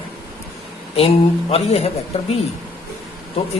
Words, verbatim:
इन और ये है वेक्टर बी। तो